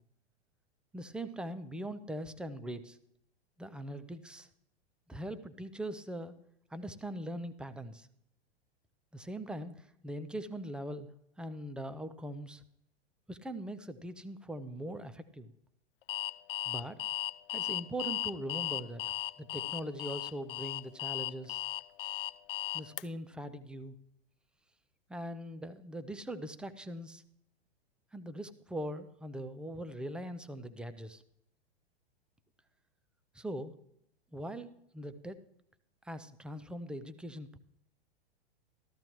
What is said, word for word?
At the same time, beyond tests and grades, the analytics the help teachers uh, understand learning patterns. At the same time, the engagement level and uh, outcomes, which can make the teaching for more effective. But it's important to remember that the technology also bring the challenges, the screen fatigue, and the digital distractions, and the risk for and the over reliance on the gadgets. So, while the tech has transformed the education